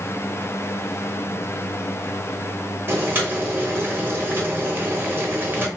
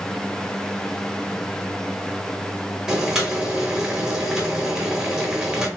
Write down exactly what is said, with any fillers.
(no speech)